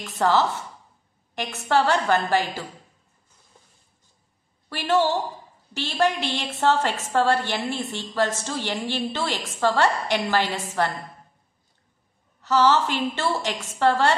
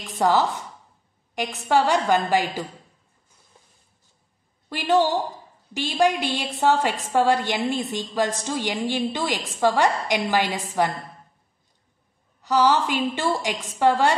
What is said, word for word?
x of x power one by two. We know d by dx of x power n is equals to n into x power n minus one. Half into x power